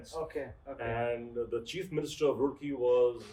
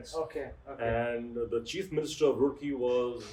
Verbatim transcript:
Okay. Okay. And the chief minister of Roorkee was